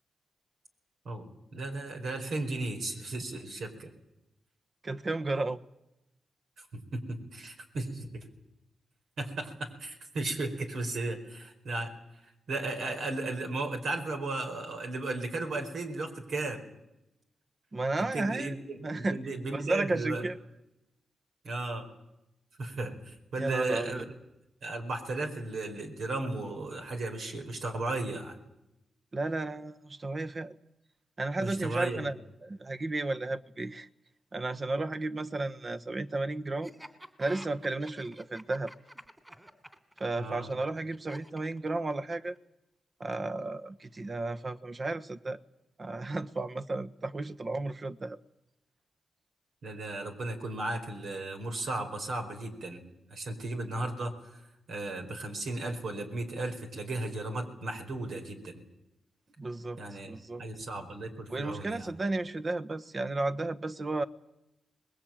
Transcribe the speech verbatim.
أو ده ده ده ألفين جنيه الشبكة. كانت كام جرام؟ مش فاكر بس هي- لا لا ال- ال- ما هو انت عارف ابو اللي اللي كانوا ب ألفين دلوقتي بكام؟ ما انا ميتين جنيه عارف. بسألك بالمليار عشان كده. دلوقتي. اه. يا نهار ابيض. ولا أربعة آلاف ال- ال- الجرام، وحاجه مش مش طبيعيه يعني. لا لا لا، مش طبيعية فعلا. انا لحد مش دلوقتي مش عارف انا طبيعيه. هجيب ايه ولا هب بايه. انا عشان اروح اجيب مثلا سبعين تمانين جرام، احنا لسه ما اتكلمناش في ال- في الذهب. ف- فعشان اه. اروح اجيب سبعين تمانين جرام ولا حاجة، آه كتير. آه ف- فمش عارف صدق. آه هدفع مثلا تحويشة العمر في الذهب. لا ده ربنا يكون معاك، الأمور صعبة صعبة جدا عشان تجيب النهاردة بخمسين ألف ولا بمئة ألف تلاقيها جرامات محدودة جدا. بالظبط يعني حاجة بالظبط. صعبة، الله يكون في العون والمشكلة يعني. صدقني مش في الذهب بس، يعني لو على الذهب بس اللي هو